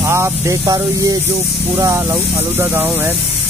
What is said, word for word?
आप देख पा रहे हो ये जो पूरा आलूदा गांव है,